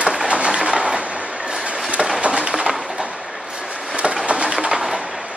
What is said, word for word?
(no speech)